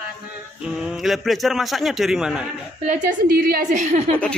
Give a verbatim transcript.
Hmm, belajar masaknya dari mana? Belajar sendiri aja.